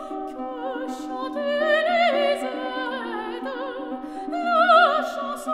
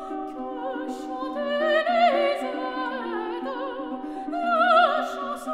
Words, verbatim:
(no speech)